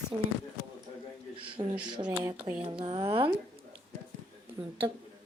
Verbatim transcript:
Şunu şuraya koyalım. Bunu da